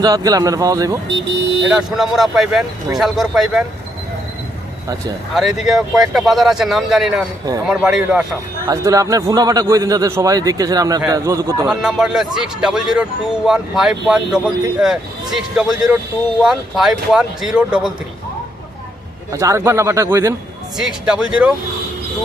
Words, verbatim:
জাত গেলে আপনারা পাওয়া যাবে এটা সোনামুড়া পাইবেন বিশালগড় পাইবেন আচ্ছা আর এদিকে কয়েকটা বাজার আছে নাম জানি না আমি আমার বাড়ি হলো আসাম আচ্ছা তাহলে আপনার ফোন নাম্বারটা কই দিন যাতে সবাই দেখতেছেন আপনার যোগাযোগ করতে পারেন আমার নাম্বার হলো six zero zero two one five one three three six zero zero two one five one zero three three আচ্ছা আরেকবার নাম্বারটা কই দিন সিক্স জিরো জিরো